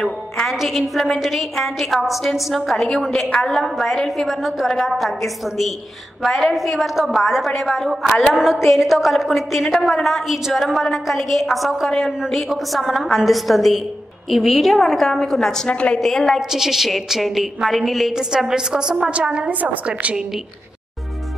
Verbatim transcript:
Anti inflammatory anti oxidants ను కలిగి ఉండే అల్లం వైరల్ ఫీవర్ ను త్వరగా తగ్గిస్తుంది. వైరల్ ఫీవర్ తో బాధపడేవారు అల్లంను తేనెతో కలుపుకుని తినటం వలన ఈ జ్వరం వలన కలిగే అసౌకర్యాల నుండి ఉపశమనం అందిస్తుంది. ఈ వీడియో కనుక మీకు నచ్చినట్లయితే లైక్ చేసి షేర్ చేయండి. మరిన్ని లేటెస్ట్ అప్డేట్స్ కోసం మా ఛానల్ ని సబ్స్క్రైబ్ చేయండి.